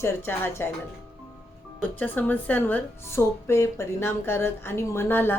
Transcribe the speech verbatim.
चर्चा हा चॅनल रोजच्या समस्यांवर सोपे, परिणामकारक आणि मनाला